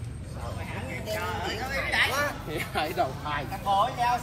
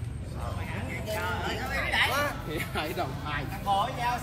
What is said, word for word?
Trời ơi, đầu thai. Cặp bộ với nhau